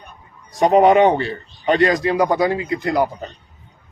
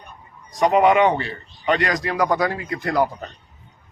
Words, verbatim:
ਸਵਾ ਬਾਰਾਂ ਹੋ ਗਏ, ਅਜੇ ਐਸ ਡੀ ਐਮ ਦਾ ਪਤਾ ਨਹੀਂ ਵੀ ਕਿੱਥੇ ਲਾਪਤਾ ਹੈ।